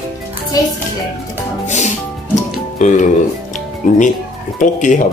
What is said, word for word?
Tastes good. The combination. Mm, meat, poke